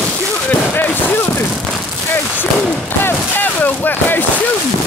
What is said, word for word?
Shooting! They shooting! They shooting! Everywhere! They shooting!